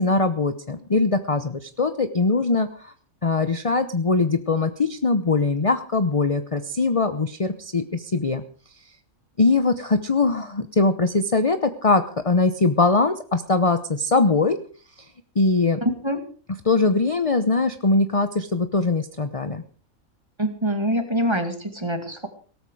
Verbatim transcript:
на работе или доказывать что-то, и нужно а, решать более дипломатично, более мягко, более красиво, в ущерб се- себе. И вот хочу тебя попросить совета, как найти баланс, оставаться собой и Мгм. в то же время, знаешь, коммуникации, чтобы тоже не страдали. Мгм. Ну, я понимаю, действительно, это сложно.